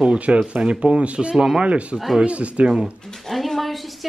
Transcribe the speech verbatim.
получается, они полностью я сломали не... всю твою они... систему? Они мою систему